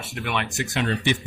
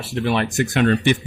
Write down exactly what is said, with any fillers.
Should have been like six hundred fifty.